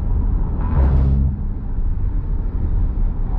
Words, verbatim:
(no speech)